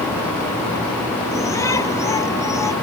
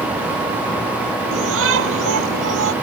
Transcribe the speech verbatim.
(no speech)